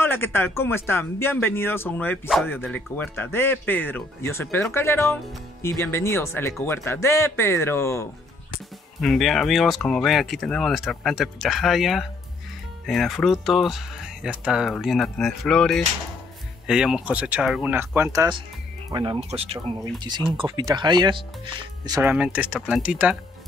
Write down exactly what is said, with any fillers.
Hola, ¿qué tal? ¿Cómo están? Bienvenidos a un nuevo episodio de la Ecohuerta de Pedro. Yo soy Pedro Calderón y bienvenidos a la Ecohuerta de Pedro. Bien, amigos, como ven, aquí tenemos nuestra planta de pitahaya. Tiene frutos, ya está volviendo a tener flores. Ya hemos cosechado algunas cuantas. Bueno, hemos cosechado como veinticinco pitahayas de solamente esta plantita.